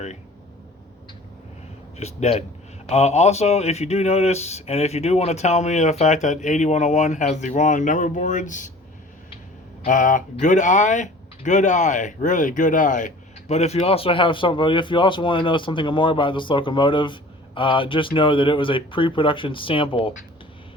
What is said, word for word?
Just dead. Uh, also, if you do notice, and if you do want to tell me the fact that eighty-one oh one has the wrong number boards, uh, good eye, good eye, really good eye. But if you also have somebody, if you also want to know something more about this locomotive, uh, just know that it was a pre-production sample